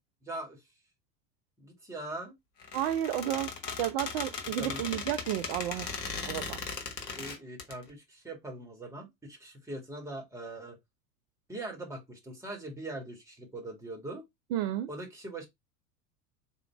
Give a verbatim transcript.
Ya üf, git ya. Hayır o da ya zaten gidip uyuyacak mıyız Allah aşkına? İyi, iyi tamam üç kişi yapalım o zaman. Üç kişi fiyatına da e, bir yerde bakmıştım. Sadece bir yerde üç kişilik oda diyordu. Hı. Oda kişi başı